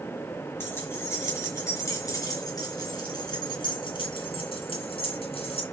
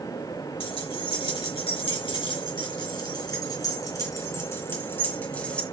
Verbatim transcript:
(no speech)